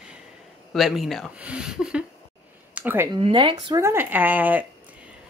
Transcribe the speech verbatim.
let me know. Okay, next we're gonna add